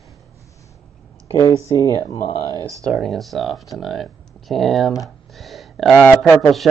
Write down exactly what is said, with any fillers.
Casey, my starting us off tonight. Cam, uh, purple.